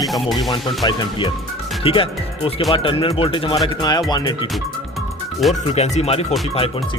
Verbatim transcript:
कम होगी one point five ampere. ठीक है, तो उसके बाद टर्मिनल वोल्टेज हमारा कितना आया वन एटी टू और फ्रिक्वेंसी हमारी फोर्टी फाइव पॉइंट सिक्स